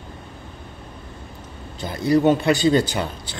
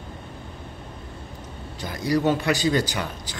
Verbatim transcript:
자, 천팔십 회차.